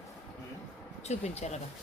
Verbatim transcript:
చూపించాలిగా